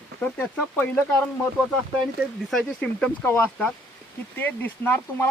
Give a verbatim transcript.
तर त्याचं पहिलं कारण महत्त्वाचं असतं आणि ते दिसायचे सिम्पटम्स केव्हा असतात की ते दिसणार तुम्हाला